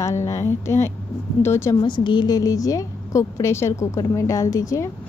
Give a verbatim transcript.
डालना है। तो दो चम्मच घी ले लीजिए, कुक प्रेशर कुकर में डाल दीजिए।